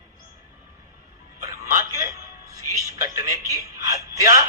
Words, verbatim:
ब्रह्मा के शीश कटने की हत्या